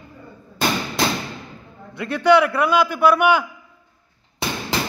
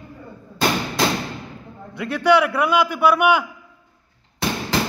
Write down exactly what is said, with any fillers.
Джигитер, гранаты Барма!